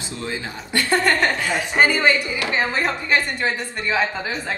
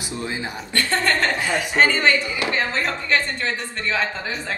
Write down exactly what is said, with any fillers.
Absolutely not. Absolutely. Anyway, J D fam, we hope you guys enjoyed this video. I thought it was